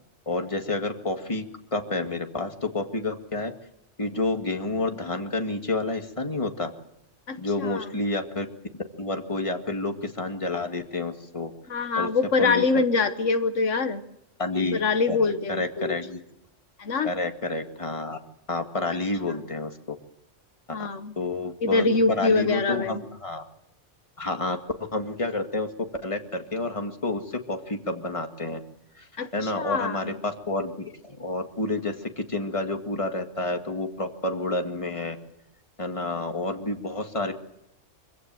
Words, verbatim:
और जैसे अगर कॉफी कप है मेरे पास, तो कॉफी कप क्या है कि जो गेहूं और धान का नीचे वाला हिस्सा नहीं होता, जो अच्छा। मोस्टली या फिर किसी जानवर को या फिर लोग किसान जला देते हैं उसको, हाँ और हाँ, वो उससे पराली बन पॉल्यूशन। जाती है वो तो यार। पराली। पराली बोलते हैं करेक्ट उसको कुछ, करेक्ट। है ना। करेक्ट करेक्ट, हाँ हाँ, पराली ही अच्छा। बोलते हैं उसको। हाँ। हाँ, तो इधर प- यूपी पराली को वगैरह तो में। हम, हाँ हाँ हाँ, तो हम क्या करते हैं उसको कलेक्ट करके और हम उसको उससे कॉफी कप बनाते हैं, है ना। अच्छा। और हमारे पास तो और भी, और पूरे जैसे किचन का जो पूरा रहता है तो वो प्रॉपर वुडन में है है ना। और भी बहुत सारे